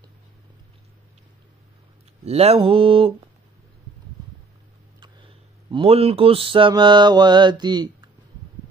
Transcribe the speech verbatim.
लहू मुल्कुस समावाति